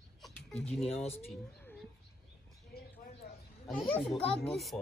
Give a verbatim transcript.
Engineer Austin. I think we got ignore for